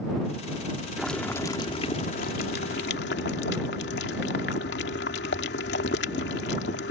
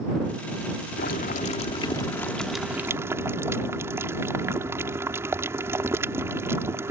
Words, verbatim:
(no speech)